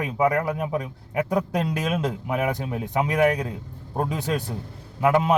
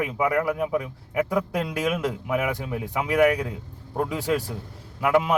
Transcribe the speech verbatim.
പറയും പറയാനുള്ള ഞാൻ പറയും എത്ര തെണ്ടികളുണ്ട് മലയാള സിനിമയിൽ, സംവിധായകർ, പ്രൊഡ്യൂസേഴ്സ്, നടന്മാർ.